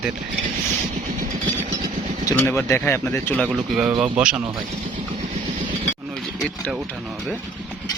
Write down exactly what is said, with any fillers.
চলুন এবার দেখাই আপনাদের চুলাগুলো কীভাবে বসানো হয়। ওই যে এটা উঠানো হবে,